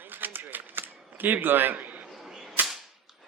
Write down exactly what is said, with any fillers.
Keep going.